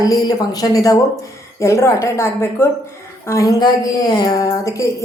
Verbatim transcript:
ಅಲ್ಲಿ ಇಲ್ಲಿ ಫಂಕ್ಷನ್ ಇದ್ದಾವೆ, ಎಲ್ಲರೂ ಅಟೆಂಡ್ ಆಗಬೇಕು. ಹೀಗಾಗಿ ಅದಕ್ಕೆ